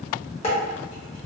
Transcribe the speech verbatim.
(no speech)